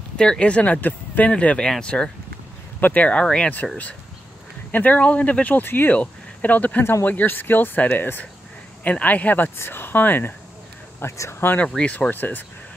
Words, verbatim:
there isn't a definitive answer, but there are answers. And they're all individual to you. It all depends on what your skill set is. And I have a ton, a ton of resources